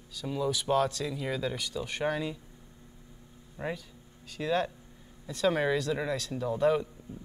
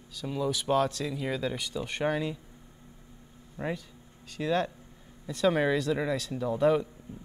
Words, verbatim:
some low spots in here that are still shiny, right? See that? And some areas that are nice and dulled out.